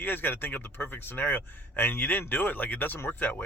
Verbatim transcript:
You guys got to think of the perfect scenario, and you didn't do it. Like, it doesn't work that way.